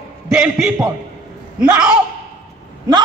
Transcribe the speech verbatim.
them people. Now, now